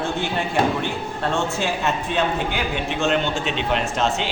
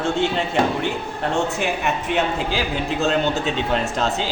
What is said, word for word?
যদি এখানে খেয়াল করি তাহলে হচ্ছে অ্যাট্রিয়াম থেকে ভেন্ট্রিকলের মধ্যে যে ডিফারেন্সটা আছে